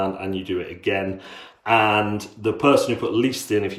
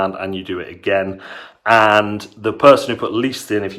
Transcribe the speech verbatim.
and, and you do it again. And the person who put least in, if